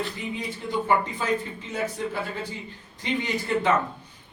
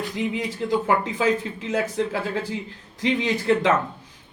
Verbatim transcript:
Three BHK তো forty five fifty ল্যাক্সের কাছাকাছি three বিএইচকের দাম।